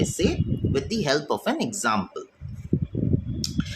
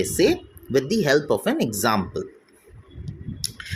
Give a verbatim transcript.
essay with the help of an example.